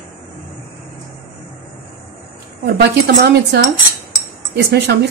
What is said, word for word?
और बाकी तमाम अज्जा इसमें शामिल